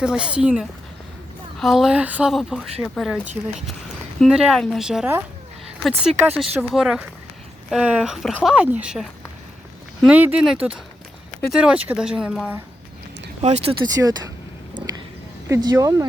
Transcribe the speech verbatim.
лосіни. Але слава Богу, що я переоділась. Нереальна жара. Хоч всі кажуть, що в горах е, прохладніше. Не єдиний тут вітерочка навіть немає. Ось тут оці от підйоми.